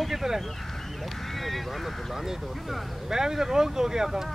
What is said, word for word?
किधर है? मैं भी तो रोज धो के आता हूँ।